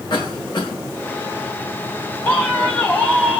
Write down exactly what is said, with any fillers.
Fire in the hole!